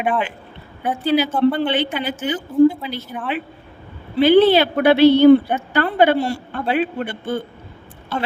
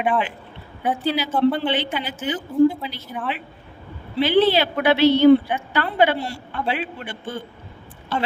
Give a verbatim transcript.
ரத்தின கம்பங்களை தனக்கு உண்டு பண்ணுகிறாள். மெல்லிய புடவையும் இரத்தாம்பரமும் அவள் உடுப்பு.